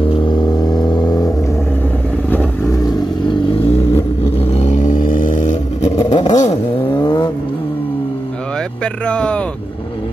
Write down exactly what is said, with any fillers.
¡Oye, perro!